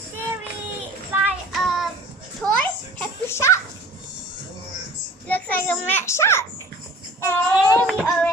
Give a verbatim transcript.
Did we buy a toy at the shop? Looks like a mat shop. And we already